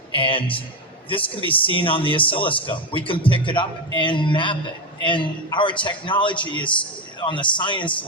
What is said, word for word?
And this can be seen on the oscilloscope. We can pick it up and map it. And our technology is on the science